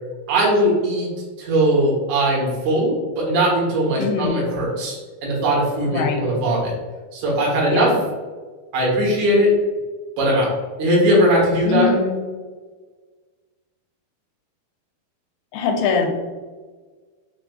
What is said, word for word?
I will eat till I'm full, but not until my Mhm. stomach hurts and the thought of food makes me Right. wanna vomit. So I've had Yep. enough, I appreciate it, but I'm out. Have you ever had to do that? Mhm. Had to